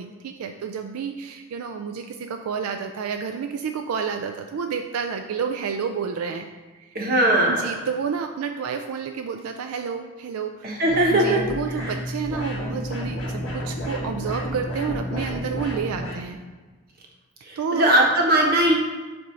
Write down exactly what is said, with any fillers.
ठीक है? तो जब भी यू नो मुझे किसी का कॉल आता था या घर में किसी को कॉल आता था, तो वो देखता था कि लोग हेलो बोल रहे हैं। जी, हाँ। तो वो ना अपना टॉय फ़ोन लेके बोलता था हेलो, हेलो। जी, तो वो जो बच्चे हैं ना वो बहुत जल्दी सब कुछ को ऑब्ज़र्व करते हैं और अपने अंदर वो ले आते हैं। तो मतलब आपका मानना